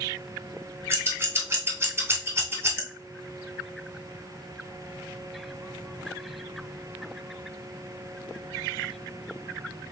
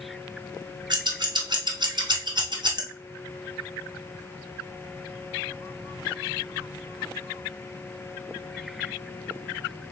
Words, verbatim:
(no speech)